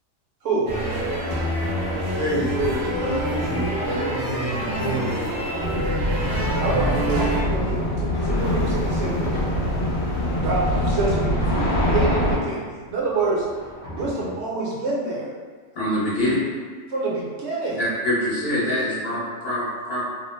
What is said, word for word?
后边这就是这个In other words, wisdom always been there. From the beginning. From the beginning. That scripture said that is from, from, from